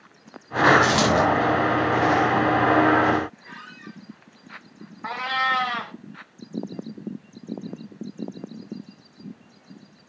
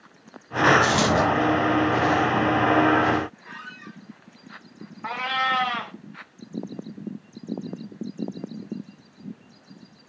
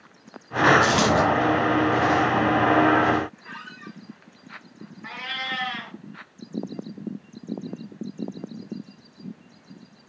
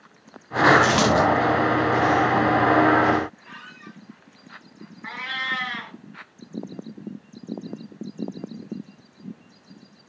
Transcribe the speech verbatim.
(no speech)